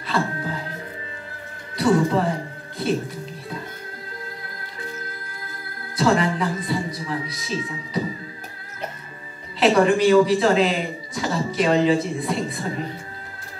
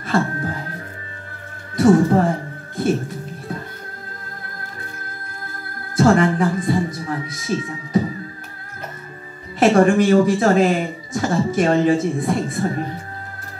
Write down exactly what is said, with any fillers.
한발 두발 기행입니다. 천안 남산중앙 시장통 해걸음이 오기 전에 차갑게 얼려진 생선을